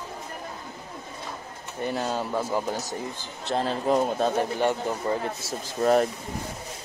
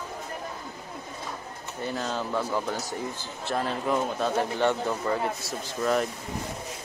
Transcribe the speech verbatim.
Kaya na bago ka pa lang sa YouTube channel ko, Matatay Vlog, don't forget to subscribe.